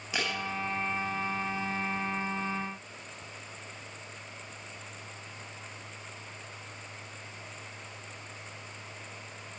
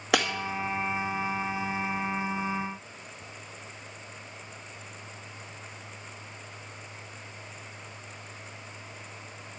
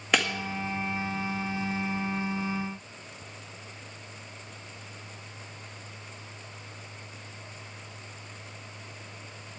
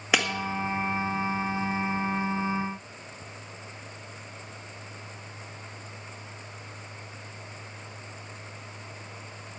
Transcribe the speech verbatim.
(no speech)